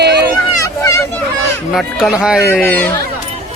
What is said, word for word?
नटकन हाय.